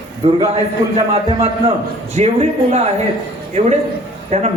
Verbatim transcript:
दुर्गा हायस्कूलच्या माध्यमातून जेवढी मुलं आहेत एवढे त्यांना